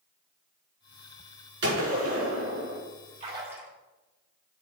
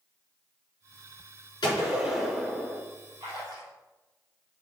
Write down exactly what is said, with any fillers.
(no speech)